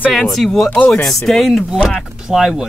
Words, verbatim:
Fancy wood. wood. Oh, it's fancy stained wood. black plywood.